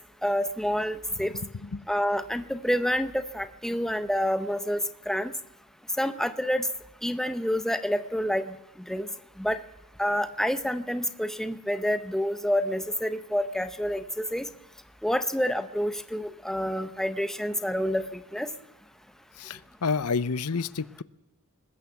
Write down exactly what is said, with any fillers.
uh, small sips uh, and to prevent fatigue and uh, muscle cramps. Some athletes even use uh, electrolyte drinks, but uh, I sometimes question whether those are necessary for casual exercise. What's your approach to uh, hydration around the fitness? Uh, I usually stick to